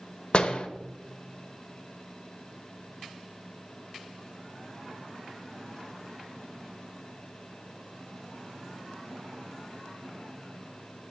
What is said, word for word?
(no speech)